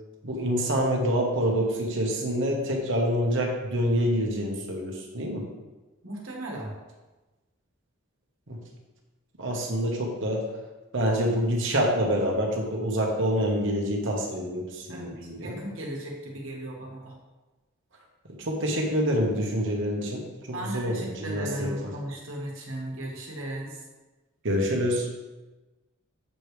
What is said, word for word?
Bu insan ve doğa paradoksu içerisinde tekrarlanılacak bir döngüye gireceğini söylüyorsun, değil mi? Hı hı. Aslında çok da bence bu gidişatla beraber çok da uzakta olmayan bir geleceği tasvir ediyorsun gibi Evet, geliyor. yakın gelecek gibi geliyor bana da. Çok teşekkür ederim bu düşüncelerin için. Çok Ben de güzel oldu, teşekkür içimi ederim rahatlattın. konuştuğun için. Görüşürüz. Görüşürüz.